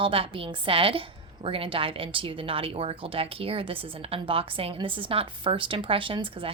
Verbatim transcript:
All that being said, we're going to dive into the Naughty Oracle deck here. This is an unboxing, and this is not first impressions because I